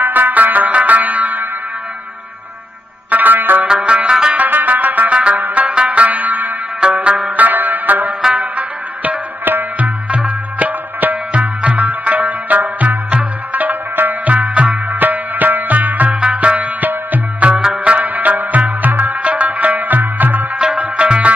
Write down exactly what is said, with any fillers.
(no speech)